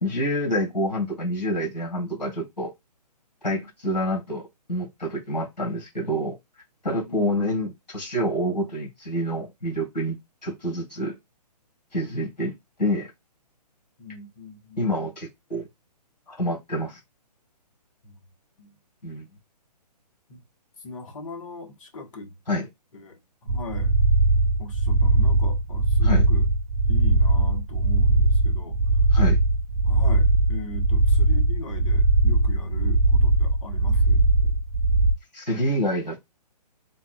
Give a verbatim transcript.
にじゅう代後半とかにじゅう代前半とかちょっと退屈だなと思った時もあったんですけど、ただこう年、年を追うごとに釣りの魅力にちょっとずつ気づいていって、今は結構ハマってます。うん、砂浜の近くって、はい、はい、おっしゃったの、なんかすごくいいなと思うんですけど、はい。はい。えっと、釣り以外でよくやることってあります？釣り以外だ